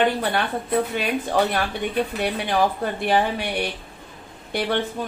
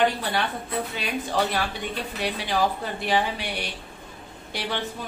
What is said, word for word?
बना सकते हो फ्रेंड्स। और यहाँ पे देखिए फ्लेम मैंने ऑफ कर दिया है। मैं एक टेबल स्पून